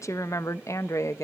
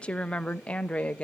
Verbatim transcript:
She remembered Andre again.